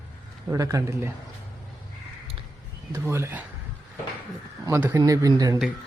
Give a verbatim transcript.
ഇവിടെ കണ്ടില്ലേ, ഇതുപോലെ മദ്ഹ് നബിൻ്റെ ഉണ്ട്.